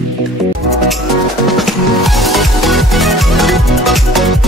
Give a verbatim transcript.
(no speech)